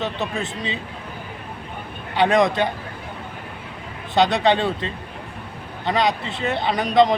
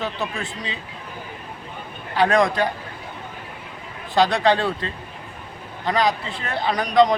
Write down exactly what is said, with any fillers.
तपस्वी आल्या होत्या, साधक आले होते आणि अतिशय आनंदामध्ये